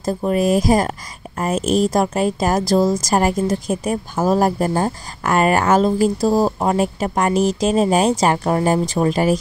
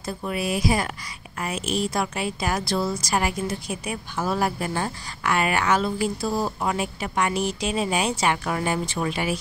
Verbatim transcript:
তো করে এই তরকারিটা ঝোল ছাড়া কিন্তু খেতে ভালো লাগবে না আর আলু কিন্তু অনেকটা পানি টেনে নেয় যার কারণে আমি ঝোলটা রেখে